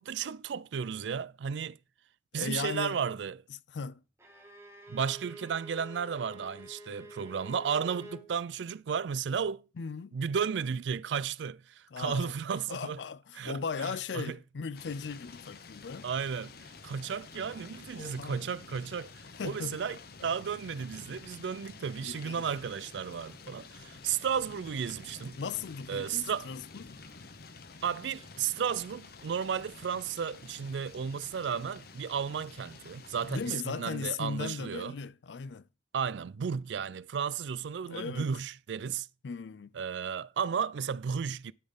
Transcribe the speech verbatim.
da çöp topluyoruz ya. Hani E, bizim şeyler yani vardı. Başka ülkeden gelenler de vardı aynı işte programda. Arnavutluk'tan bir çocuk var mesela, o Hı. dönmedi ülkeye, kaçtı. Kaldı Aa. Fransa'da. O bayağı şey, mülteci gibi takıldı. Aynen. Kaçak ya, ne mültecisi, kaçak kaçak. O mesela daha dönmedi bizde. Biz döndük tabii. İşte Yunan arkadaşlar vardı falan. Strasbourg'u gezmiştim. Nasıldı peki Ee, Stra- Strasbourg? Abi bir Strasbourg normalde Fransa içinde olmasına rağmen bir Alman kenti. Zaten Değil mi? Zaten isminden de isimden de anlaşılıyor. belli. Aynen. Aynen, Burg yani. Fransızca sonra bunları Evet. Bruges deriz. Hmm. Ee, ama mesela Bruges gibi